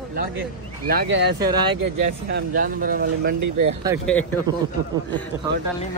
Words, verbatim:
लागे लागे ऐसे रहा है कि जैसे हम जानवरों वाली मंडी पे आ गए होटल नहीं